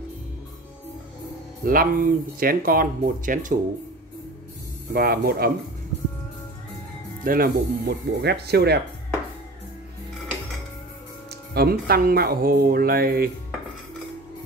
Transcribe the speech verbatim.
năm chén con, một chén chủ và một ấm. Đây là bộ một bộ ghép siêu đẹp. Ấm tăng mạo hồ này